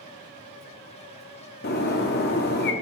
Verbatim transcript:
(no speech)